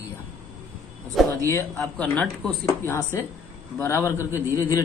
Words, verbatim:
उसके बाद ये आपका नट को सिर्फ यहाँ से बराबर करके धीरे धीरे